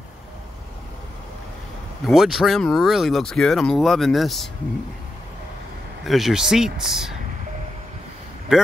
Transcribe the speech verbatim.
The wood trim really looks good. I'm loving this. There's your seats.